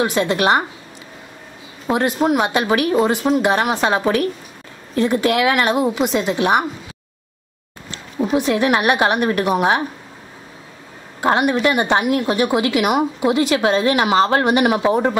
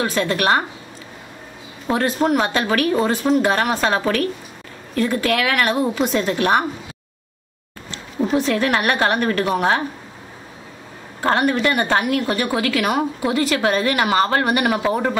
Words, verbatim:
தூள் சேர்த்துக்கலாம். ஒரு ஸ்பூன் வத்தல் பொடி, ஒரு ஸ்பூன் கரம் மசாலா பொடி, இதுக்கு தேவையான அளவு உப்பு சேர்த்துக்கலாம். உப்பு சேர்த்து நல்லா கலந்து விட்டுக்கோங்க. கலந்து விட்டு அந்த தண்ணி கொஞ்சம் கொதிக்கணும். கொதித்த பிறகு நம்ம அவல் வந்து நம்ம பவுட்ரு